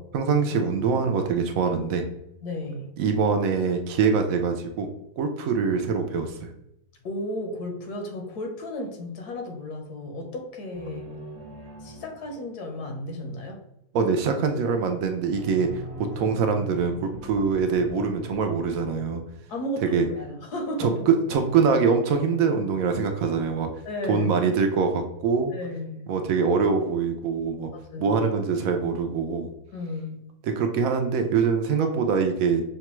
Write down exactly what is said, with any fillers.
평상시 운동하는 거 되게 좋아하는데 네. 이번에 기회가 돼가지고 골프를 새로 배웠어요. 오, 골프요? 저 골프는 진짜 하나도 몰라서 어떻게 시작하신 지 얼마 안 되셨나요? 어, 네, 시작한 지 얼마 안 됐는데 이게 보통 사람들은 골프에 대해 모르면 정말 모르잖아요. 아무것도 되게 몰라요. 접근, 접근하기 엄청 힘든 운동이라 생각하잖아요. 막 돈 네, 많이 들 것 같고, 네, 뭐 되게 어려워 보이고, 뭐, 뭐 맞아요. 하는 건지 잘 모르고. 음. 근데 그렇게 하는데 요즘 생각보다 이게